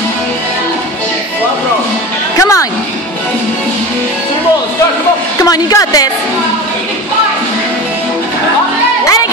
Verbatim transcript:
Come on. Come on, you got this.